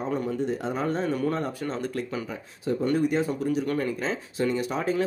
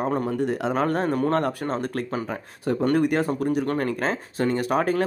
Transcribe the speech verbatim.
Problem வந்தது. அதனால தான் இந்த மூணாவது ஆப்ஷன் நான் வந்து கிளிக் பண்ணுறேன். ஸோ இப்போ வந்து வித்தியாசம் புரிஞ்சிருக்கும்னு நினைக்கிறேன். ஸோ நீங்கள் ஸ்டார்டிங்கில்